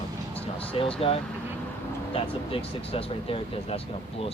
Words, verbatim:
you know, sales guy, that's a big success right there, because that's going to blow